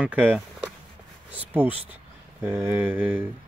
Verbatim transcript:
spust